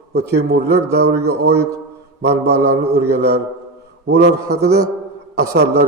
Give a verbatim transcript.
va Temurlar davriga oid manbalarni o'rganar, ular haqida asarlar